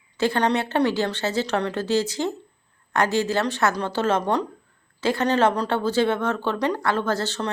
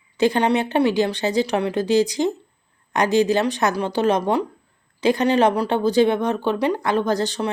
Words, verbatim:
তো এখানে আমি একটা মিডিয়াম সাইজের টমেটো দিয়েছি আর দিয়ে দিলাম স্বাদ মতো লবণ। তো এখানে লবণটা বুঝে ব্যবহার করবেন, আলু ভাজার সময়